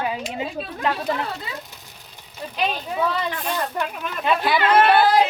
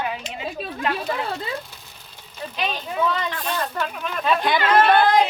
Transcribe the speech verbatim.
এই বল happy birthday